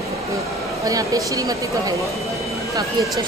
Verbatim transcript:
और यहाँ पे श्रीमती तो है, काफ़ी अच्छा